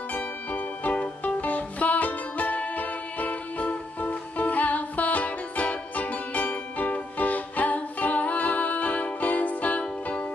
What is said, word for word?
(no speech)